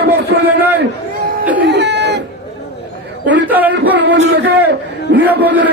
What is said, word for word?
বস্ত্র জানাই উনি তার নিরাপদে